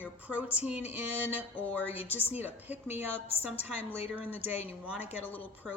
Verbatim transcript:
your protein in, or you just need a pick-me-up sometime later in the day and you want to get a little protein